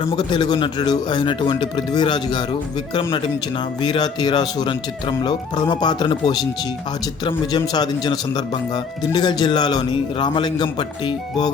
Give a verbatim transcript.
ప్రముఖ తెలుగు నటుడు అయినటువంటి పృథ్వీరాజ్ గారు విక్రమ్ నటించిన వీరా తీరా సూరన్ చిత్రంలో ప్రథమ పాత్రను పోషించి ఆ చిత్రం విజయం సాధించిన సందర్భంగా దిండిగల్ జిల్లాలోని రామలింగంపట్టి భోగ